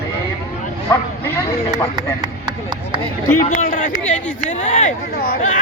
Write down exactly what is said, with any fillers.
কি বল রাখি দিয়েছে রে।